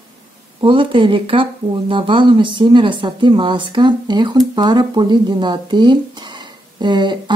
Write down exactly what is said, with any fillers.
Όλα τα υλικά που να βάλουμε σήμερα σε αυτή τη μάσκα έχουν πάρα πολύ δυνατή ε,